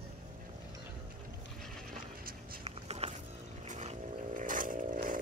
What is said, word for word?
(no speech)